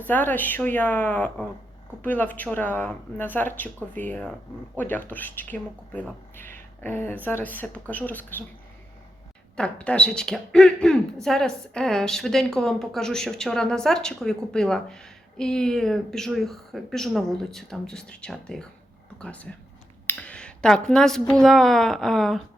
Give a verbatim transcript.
Зараз, що я купила вчора Назарчикові, одяг трошечки йому купила. Зараз все покажу, розкажу. Так, пташечки, зараз е, швиденько вам покажу, що вчора Назарчикові купила. І біжу, їх, біжу на вулицю там зустрічати їх, показую. Так, в нас була а,